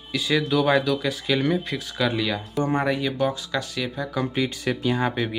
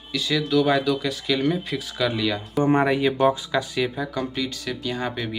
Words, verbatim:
इसे दो बाय दो के स्केल में फिक्स कर लिया है। तो हमारा ये बॉक्स का शेप है, कंप्लीट शेप यहाँ पे भी